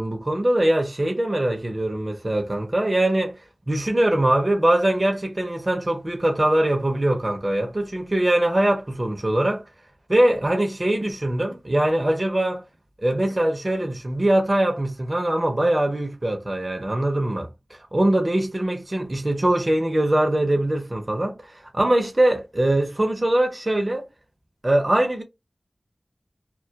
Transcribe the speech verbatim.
Bu konuda da ya şey de merak ediyorum mesela kanka. Yani düşünüyorum abi, bazen gerçekten insan çok büyük hatalar yapabiliyor kanka hayatta. Çünkü yani hayat bu sonuç olarak. Ve hani şeyi düşündüm. Yani acaba e, mesela şöyle düşün. Bir hata yapmışsın kanka ama bayağı büyük bir hata, yani anladın mı? Onu da değiştirmek için işte çoğu şeyini göz ardı edebilirsin falan. Ama işte e, sonuç olarak şöyle e, aynı